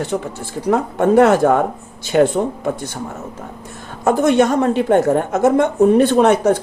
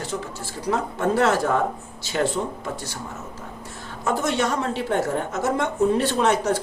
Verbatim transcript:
छः सौ पच्चीस कितना पंद्रह हज़ार छः सौ पच्चीस हमारा होता है। अब देखो यहाँ मल्टीप्लाई करें, अगर मैं उन्नीस गुणा इकतालीस